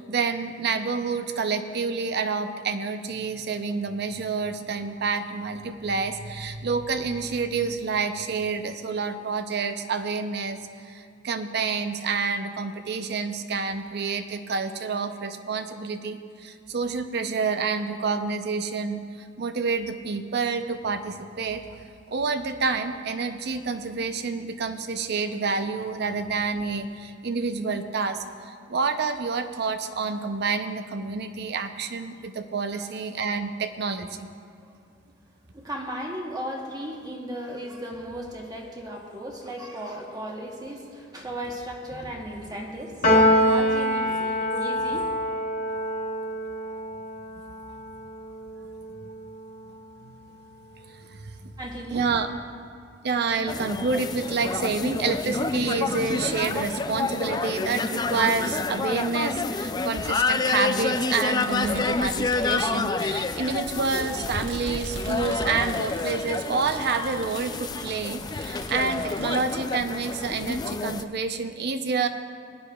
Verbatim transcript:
Then neighborhoods collectively adopt energy saving the measures, the impact multiplies. Local initiatives like shared solar projects, awareness campaigns, and competitions can create a culture of responsibility. Social pressure and recognition motivate the people to participate. Over the time, energy conservation becomes a shared value rather than a individual task. What are your thoughts on combining the community action with the policy and technology? Combining all three in the is the most effective approach. Like po- policies provide structure and incentives. Technology makes it easy. Continue. Yeah, yeah, I'll conclude it with like saving electricity is a shared responsibility that requires awareness, consistent habits, and community participation. Individuals, families, schools, and workplaces all have a role to play, and technology can make the energy conservation easier